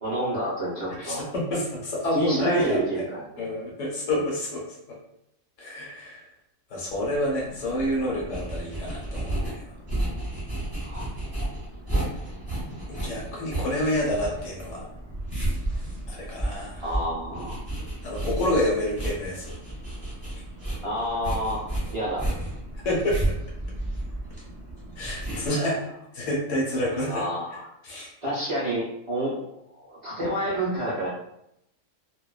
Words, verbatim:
この温度だったらちょっと気にしないでいけるから。うん、そうそうそう。それはね、そういう能力あったらいいかなと思うんだけど、逆にこれは嫌だなっていうのはあれかな。ああの心が読める系のやつ。ああ嫌だ。つらい、絶対つらくない。あ確かにお建前文化だから